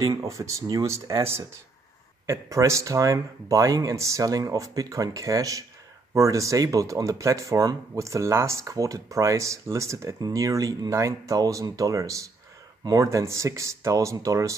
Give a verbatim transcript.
of its newest asset. At press time, buying and selling of Bitcoin Cash were disabled on the platform, with the last quoted price listed at nearly nine thousand dollars, more than six thousand dollars